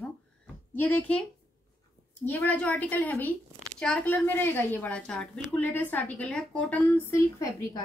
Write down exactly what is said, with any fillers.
ये देखें, ये बड़ा जो आर्टिकल है भाई चार कलर में रहेगा, ये बड़ा चार्ट बिल्कुल लेटेस्ट आर्टिकल है, कॉटन सिल्क फैब्रिक